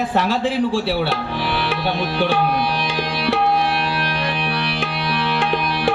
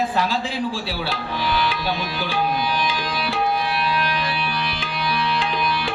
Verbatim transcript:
सांगा तरी नको तेवढा.